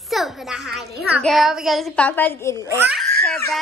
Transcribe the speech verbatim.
so good at hiding, huh? Girl, we gotta see Papa's getting it.